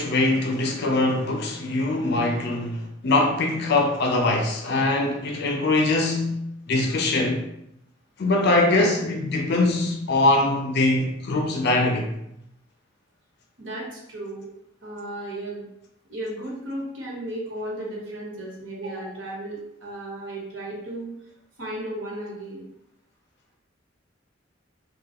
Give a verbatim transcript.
way to discover books you might not pick up otherwise, and it encourages discussion. But I guess it depends on the group's dynamic. That's true. Uh, a, a good group can make all the differences. Maybe I'll travel. Uh, I try to find one again.